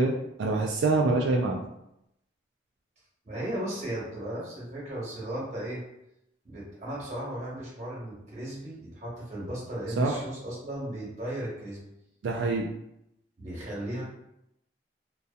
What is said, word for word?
انا بحسها ملهاش اي معنى. ما هي بص، هي بتبقى نفس الفكرة، بس لو انت ايه بت... انا بصراحة ما بحبش حوار ان الكريسبي يتحط في الباستا، لان صح، الصوص اصلا بيطير الكريسبي، ده حقيقي. بيخليها